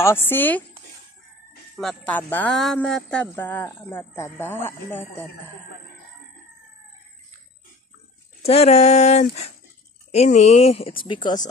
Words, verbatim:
Oh, si mataba, mataba, mataba, mataba. Taran! Ini, it's because